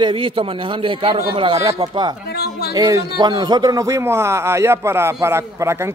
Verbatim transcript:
He visto manejando ese carro como la agarré a papá. El, cuando nosotros nos fuimos a, allá para, para, para Cancún.